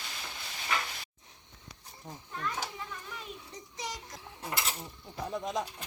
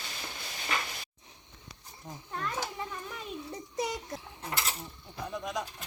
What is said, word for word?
തല തല